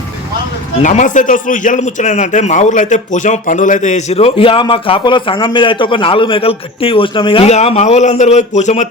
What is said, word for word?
నమస్తే దోస్తులు, ఇయ్యాల ముచ్చట ఏంటంటే మా ఊర్లో అయితే పోషం పండుగలు అయితే వేసిర్రు. ఇక మా కాపుల సంఘం మీద అయితే ఒక నాలుగు మేకలు గట్టి పోసినాం. ఇక మా ఊళ్ళందరూ పోయి పోషమ్మ